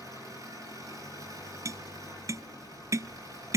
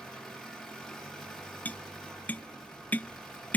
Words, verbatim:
(no speech)